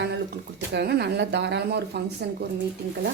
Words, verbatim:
சேனலுக்கு கொடுத்துருக்காங்க. நல்லா தாராளமாக ஒரு ஃபங்க்ஷனுக்கு ஒரு மீட்டிங்கெல்லாம்